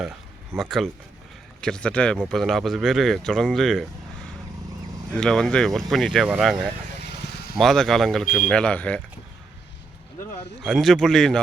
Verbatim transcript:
மக்கள் கிட்டத்தட்ட முப்பது நாற்பது பேர் தொடர்ந்து இதில் வந்து ஒர்க் பண்ணிகிட்டே வராங்க. மாத காலங்களுக்கு மேலாக அஞ்சு புள்ளி